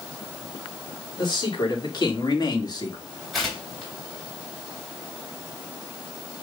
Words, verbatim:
The secret of the king remained a secret.